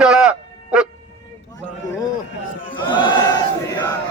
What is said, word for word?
त्याला